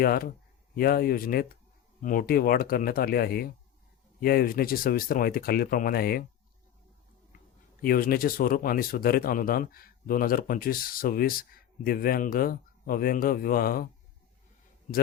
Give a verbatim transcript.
यार या योजनेत मोठी वाढ करण्यात आली आहे। या योजनेची सविस्तर माहिती खालीलप्रमाणे आहे। योजनेचे स्वरूप आणि सुधारित अनुदान दोन हजार पंचवीस सव्वीस दिव्यांग अव्यंग विवाह